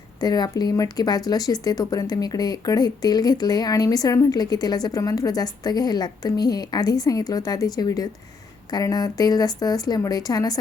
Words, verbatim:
तर आपली मटकी बाजूला शिजते तोपर्यंत मी इकडे कढईत तेल घेतले आणि मिसळ म्हटलं की तेलाचं प्रमाण थोडं जास्त घ्यायला लागतं. मी हे आधीही सांगितलं होतं आधीच्या व्हिडिओत, कारण तेल जास्त असल्यामुळे छान असं